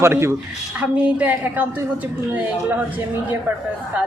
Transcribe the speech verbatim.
আমি এটা একান্তই হচ্ছে এগুলো হচ্ছে মিডিয়া পারপাস কাজ।